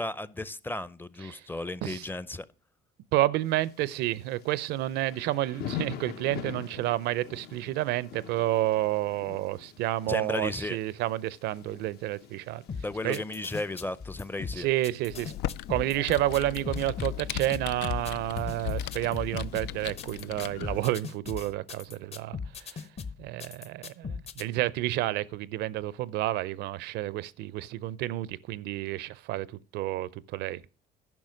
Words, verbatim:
addestrando, giusto, le intelligenze? Probabilmente sì, eh, questo non è, diciamo, il, ecco, il cliente non ce l'ha mai detto esplicitamente, però Sembra stiamo, di sì. sì, stiamo addestrando le intelligenze artificiali. Da quello Spe- che mi dicevi, esatto, sembra di sì. Sì, sì, sì. Come ti diceva quell'amico mio l'altra volta a cena, speriamo di non perdere, ecco, il, il lavoro in futuro per causa della, eh, dell'intelligenza artificiale, ecco, che diventa troppo brava a riconoscere questi, questi contenuti e quindi riesce a fare tutto, tutto lei.